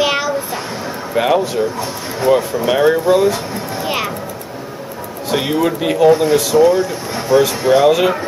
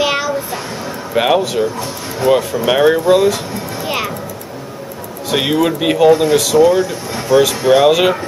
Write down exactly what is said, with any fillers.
Bowser. Bowser? What, from Mario Brothers? Yeah. So you would be holding a sword versus Bowser?